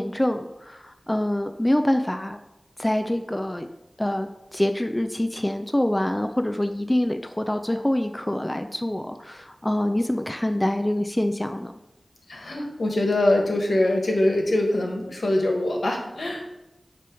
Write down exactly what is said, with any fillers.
炎症，呃，没有办法在这个，呃，截止日期前做完，或者说一定得拖到最后一刻来做，呃，你怎么看待这个现象呢？我觉得就是这个这个可能说的就是我吧。